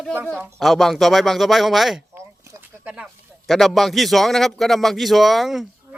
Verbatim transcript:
เอาบังต่อไปบังต่อไปของไผกระดับกระดับบังที่สองนะครับกระดับบังที่สอง